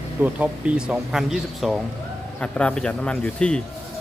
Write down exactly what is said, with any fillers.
ตัวท็อปปี สองพันยี่สิบสอง อัตราประหยัดน้ำมันอยู่ที่